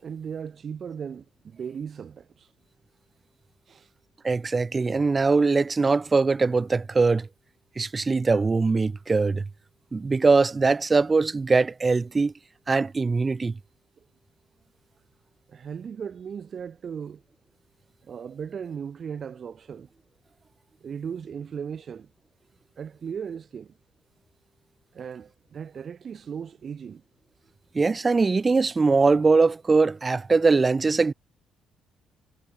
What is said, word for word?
and they are cheaper than berries sometimes. Exactly. And now let's not forget about the curd, especially the homemade curd, because that supports gut healthy and immunity. A healthy gut means that uh, uh, better nutrient absorption, reduced inflammation, and clearer skin, and that directly slows aging. Yes, and eating a small bowl of curd after the lunch is a